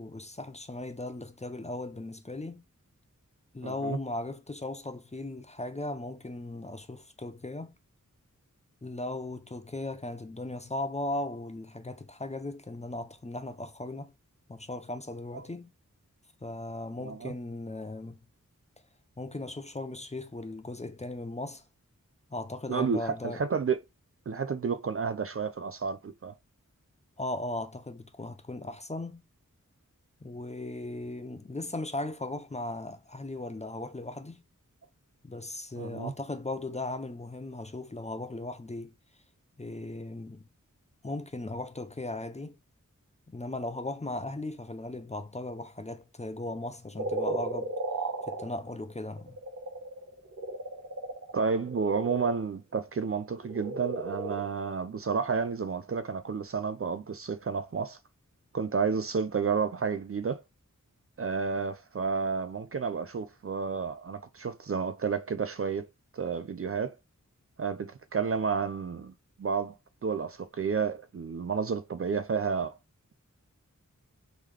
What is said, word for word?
والساحل الشمالي ده الاختيار الأول بالنسبة لي. لو مهم. معرفتش أوصل فيه لحاجة ممكن أشوف تركيا. لو تركيا كانت الدنيا صعبة والحاجات اتحجزت، لأن أنا أعتقد إن احنا اتأخرنا، احنا في شهر خمسة دلوقتي، أها. فممكن ممكن أشوف شرم الشيخ والجزء التاني من مصر. أعتقد آه، هيبقى الح- ده. الحتت دي الحتت دي بتكون أهدى شوية في الأسعار بالفعل. اه اه أعتقد بتكون هتكون أحسن. ولسه مش عارف أروح مع أهلي ولا هروح لوحدي، بس أها. أعتقد برضو ده عامل مهم. هشوف لو هروح لوحدي إيه، ممكن أروح تركيا عادي، إنما لو هروح مع أهلي ففي الغالب هضطر أروح حاجات جوا مصر عشان تبقى أقرب في التنقل وكده. طيب، وعموما تفكير منطقي جدا. أنا بصراحة يعني زي ما قلت لك، أنا كل سنة بقضي الصيف هنا في مصر. كنت عايز الصيف ده أجرب حاجة جديدة. آه، فممكن أبقى أشوف. آه، أنا كنت شفت زي ما قلت لك كده شوية آه، فيديوهات آه، بتتكلم عن بعض الدول الأفريقية، المناظر الطبيعية فيها